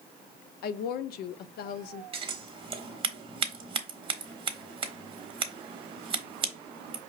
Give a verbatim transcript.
I warned you a thousand